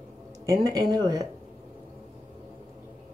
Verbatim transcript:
in the inner lip,